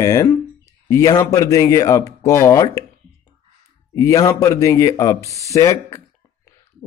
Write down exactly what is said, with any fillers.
N, यहां पर देंगे आप कॉट, यहां पर देंगे आप सेक